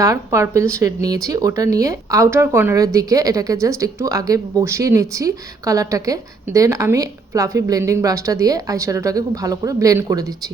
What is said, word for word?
Dark purple shade নিয়েছি, ওটা নিয়ে আউটার কর্নারের দিকে এটাকে জাস্ট একটু আগে বসিয়ে নিচ্ছি কালারটাকে। দেন আমি ফ্লাফি ব্লেন্ডিং ব্রাশটা দিয়ে আইশ্যাডোটাকে খুব ভালো করে ব্লেন্ড করে দিচ্ছি।